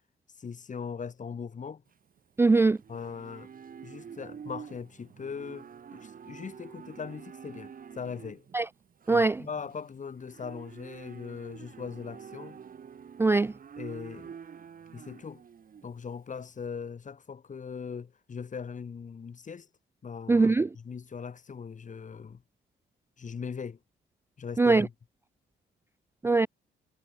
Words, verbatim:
Si, si on reste en mouvement, Mhm. euh, juste marcher un petit peu, ju- juste écouter de la musique, c'est bien, ça réveille. Donc, Ouais, pas, pas besoin de s'allonger, je, je choisis l'action ouais, et, et c'est tout. Donc, je remplace euh, chaque fois que je vais faire une, une sieste, ben, mhm. je mise sur l'action et je, je, je m'éveille, je reste Ouais, éveillé. ouais.